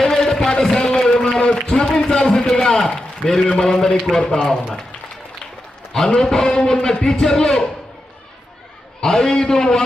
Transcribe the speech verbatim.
Private పాఠశాలలో ఉన్నారో చూపించాల్సిందిగా నేను మిమ్మల్ని అందరినీ కోరుతా ఉన్నా. అనుభవం ఉన్న టీచర్లు ఐదు